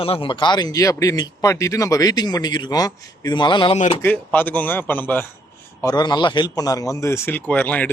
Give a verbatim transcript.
ஆனால் நம்ம கார் இங்கேயே அப்படியே நிப்பாட்டிட்டு நம்ம வெயிட்டிங் பண்ணிக்கிட்டு இருக்கோம். இது மழை நிலமை இருக்குது பார்த்துக்கோங்க. இப்போ நம்ம அவர் வேறு நல்லா ஹெல்ப் பண்ணாருங்க, வந்து சில்க் ஒயர்லாம் எடுத்து